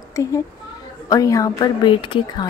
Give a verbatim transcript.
सकते हैं और यहाँ पर बैठ के खा